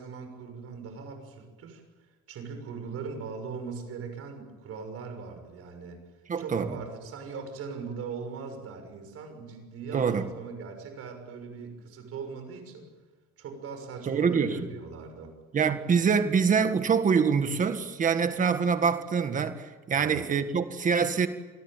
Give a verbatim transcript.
zaman kurgudan daha absürttür. Çünkü kurguların bağlı olması gereken kurallar vardır. Yani Çok çok doğru. abartırsan yok canım bu da olmaz der insan. Ciddiye almaz Doğru. ama gerçek hayatta öyle bir kısıt olmadığı için çok daha saçma Doğru diyorsun. olabiliyor diyorlardı. Ya bize bize çok uygun bir söz. Yani etrafına baktığında yani e, çok siyaset